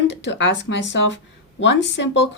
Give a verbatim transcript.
to ask myself one simple